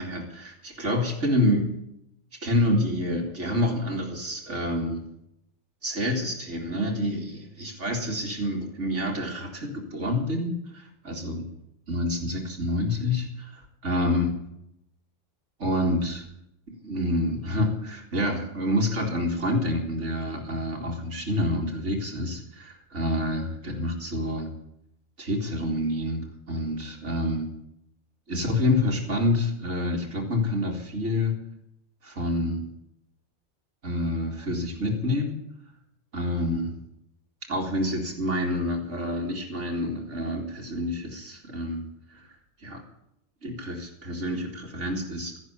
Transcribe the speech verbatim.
Ah ja. Ich glaube, ich bin im, ich kenne nur die, die haben auch ein anderes ähm, Zählsystem, ne? Die, ich weiß, dass ich im, im Jahr der Ratte geboren bin, also neunzehnhundertsechsundneunzig. Ähm, und mh, ja, man muss gerade an einen Freund denken, der äh, auch in China unterwegs ist. Äh, der macht so Teezeremonien und ähm, ist auf jeden Fall spannend. Äh, ich glaube, man kann da viel von äh, für sich mitnehmen. Ähm, Auch wenn es jetzt mein, äh, nicht mein äh, persönliches, ähm, ja, die Prä persönliche Präferenz ist.